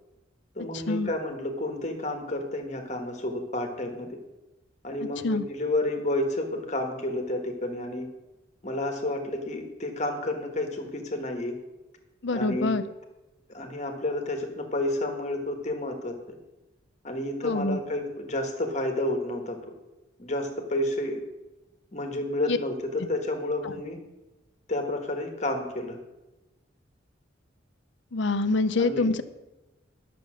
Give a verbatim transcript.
तर मग अच्छा, मी काय म्हटलं, कोणतंही काम करता येईल या कामासोबत पार्ट टाईममध्ये आणि मग मी अच्छा. डिलिव्हरी बॉयचं पण काम केलं त्या ठिकाणी आणि मला असं वाटलं, की ते काम करणं काही चुकीचं नाहीये आणि बरोबर. आणि आपल्याला त्याच्यातनं पैसा मिळतो ते महत्त्वाचं आहे. आणि इथं हो, मला हो. काही जास्त फायदा होत नव्हता तो. जास्त पैसे म्हणजे मिळत येत नव्हते, तर होते. त्याच्यामुळं मग हां. मी त्याप्रकारे काम केलं वाह! म्हणजे आणि तुमचं